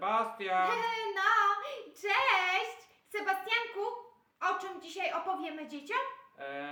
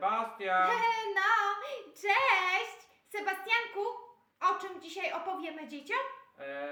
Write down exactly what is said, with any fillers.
Sebastian! No, cześć! Sebastianku, o czym dzisiaj opowiemy dzieciom? E